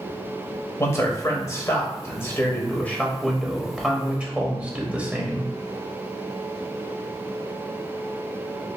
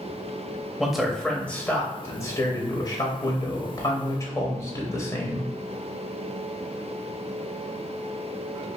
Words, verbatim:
Once our friend stopped and stared into a shop window upon which Holmes did the same.